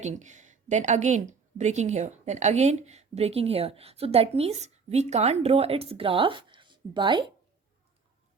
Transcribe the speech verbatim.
then again breaking here, then again breaking here. So that means we can't draw its graph by